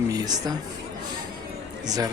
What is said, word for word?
міста.